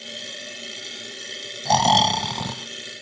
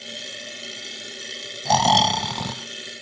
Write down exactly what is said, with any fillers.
(no speech)